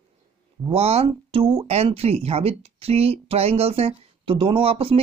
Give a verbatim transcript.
one two and three, यहाँ भी three triangles हैं, तो दोनों आपस में